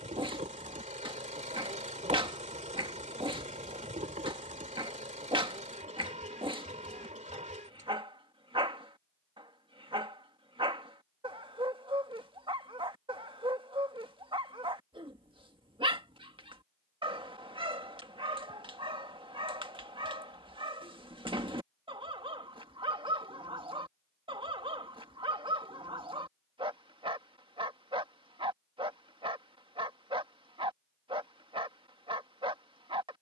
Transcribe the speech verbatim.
(no speech)